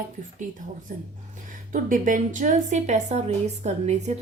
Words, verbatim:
Fifty thousand. तो debenture से पैसा रेज करने से